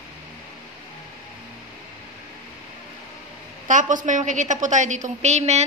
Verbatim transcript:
Tapos may makikita po tayo ditong payment.